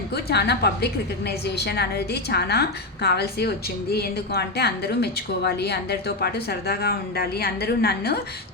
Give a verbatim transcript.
చాలా public recognition అనేది చాలా కావాల్సి వచ్చింది. ఎందుకు అంటే అందరూ మెచ్చుకోవాలి, అందరితో పాటు సరదాగా ఉండాలి, అందరూ నన్ను